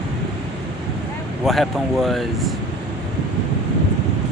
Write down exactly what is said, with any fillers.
what happened was